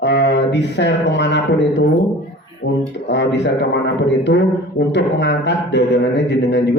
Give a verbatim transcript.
uh, di-share kemanapun itu, untuk uh, di-share kemanapun itu untuk mengangkat dagangannya jenengan juga.